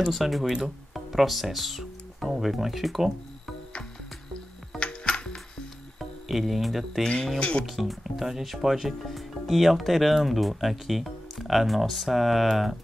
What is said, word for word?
Redução de ruído, processo. Vamos ver como é que ficou. Ele ainda tem um pouquinho. Então a gente pode ir alterando aqui a nossa,